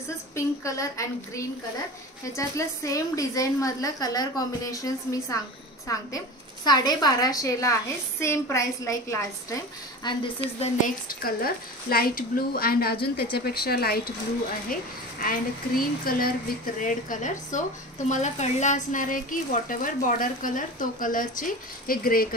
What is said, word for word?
This is pink colour and green colour. ह्याच्यातलं same design मधलं colour combinations मी सांग सांगते साडे बाराशेला आहे. Same price like last time. And this is the next colour light blue and अजून त्याच्यापेक्षा light blue आहे and cream colour with red colour. So तुम्हाला कळलं असणार आहे की वॉट एव्हर बॉर्डर कलर तो कलरची हे ग्रे कलर.